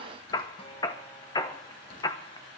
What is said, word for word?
(no speech)